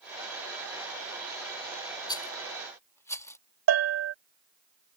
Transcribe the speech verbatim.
(no speech)